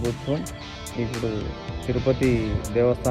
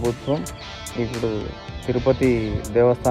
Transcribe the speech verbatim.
ప్రభుత్వం ఇప్పుడు తిరుపతి దేవస్థానం